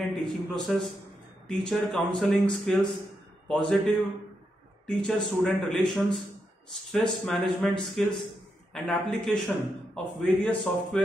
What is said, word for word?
and teaching process, teacher counseling skills, positive teacher-student relations, stress management skills, and application of various software